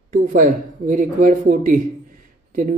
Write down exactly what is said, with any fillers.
two five, we require forty, then